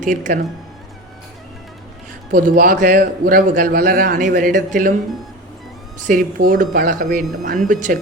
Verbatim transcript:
தீர்க்கணும். பொதுவாக உறவுகள் வளர அனைவரிடத்திலும் சிரிப்போடு பழக வேண்டும். அன்பு